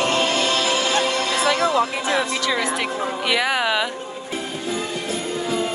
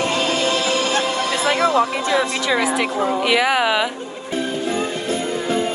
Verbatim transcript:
It's like we're walking to a futuristic world. Yeah.